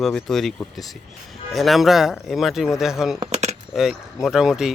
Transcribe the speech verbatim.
ভাবে তৈরি করতেছি। এখন আমরা এই মাটির মধ্যে এখন মোটামুটি